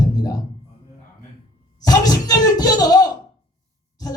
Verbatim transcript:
됩니다. 삼십 년을 뛰어도